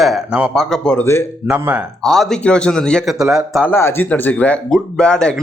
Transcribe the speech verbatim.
நம்ம பார்க்க போறது நம்ம ஆதிக் ரவிச்சந்திரன் இயக்கத்துல தல அஜித் நடிச்சிருக்கிற குட் பேட்